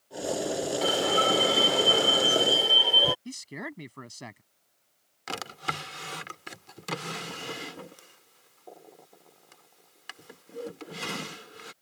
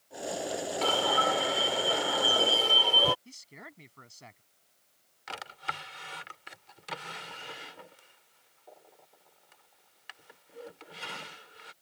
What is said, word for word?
He scared me for a second.